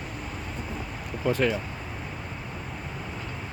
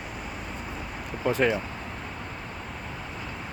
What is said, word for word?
보세요.